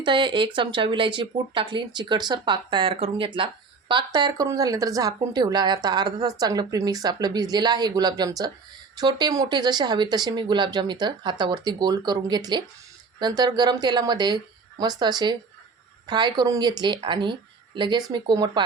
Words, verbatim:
तर एक चमचा विलायची पूड टाकली, चिकटसर पाक तयार करून घेतला। पाक तयार करून झाल्यानंतर झाकून ठेवला। आता अर्धा तास चांगलं प्रीमिक्स आपलं भिजलेलं आहे गुलाबजामचं। छोटे मोठे जसे हवे तसे मी गुलाबजाम इथं हातावरती गोल करून घेतले। नंतर गरम तेलामध्ये मस्त असे फ्राय करून घेतले आणि लगेच मी कोमट